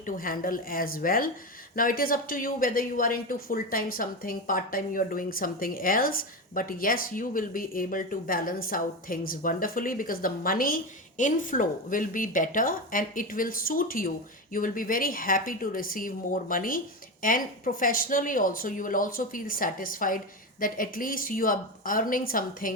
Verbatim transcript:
to handle as well. Now it is up to you whether you are into full-time something, part-time you are doing something else. But yes, you will be able to balance out things wonderfully because the money inflow will be better and it will suit you. You will be very happy to receive more money, and professionally also you will also feel satisfied that at least you are earning something